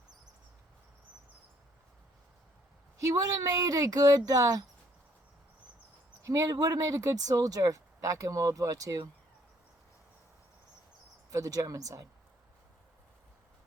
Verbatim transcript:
He would have made a good, uh, he made, would have made a good soldier back in World War Two for the German side.